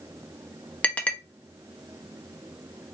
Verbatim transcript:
(no speech)